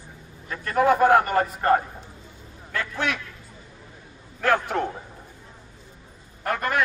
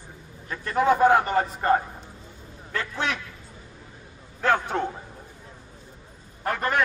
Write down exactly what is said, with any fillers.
perché non la faranno la discarica, né qui né altrove. Al governo